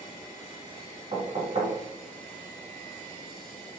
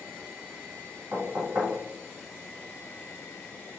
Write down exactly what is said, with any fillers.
(no speech)